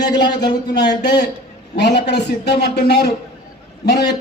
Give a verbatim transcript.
జరుగుతున్నాయంటే వాళ్ళు అక్కడ సిద్ధం అంటున్నారు. మనం